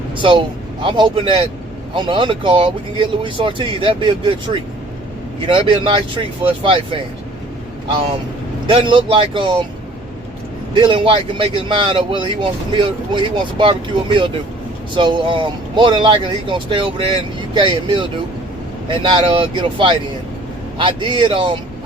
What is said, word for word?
So I'm hoping that on the undercard we can get Luis Ortiz. That'd be a good treat. You know, it'd be a nice treat for us fight fans. Um, doesn't look like um, Dillian Whyte can make his mind up whether he wants to meal, whether he wants to barbecue or Mildew. So um, more than likely he's gonna stay over there in the U K and Mildew and not uh, get a fight in. I did um,